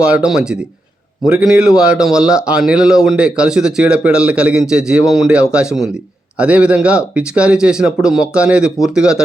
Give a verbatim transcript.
వాడటం మంచిది. మురికి నీళ్లు వాడటం వల్ల ఆ నీళ్ళలో ఉండే కలుషిత చీడపీడలను కలిగించే జీవం ఉండే అవకాశం ఉంది. అదేవిధంగా పిచికారీ చేసినప్పుడు మొక్క అనేది పూర్తిగా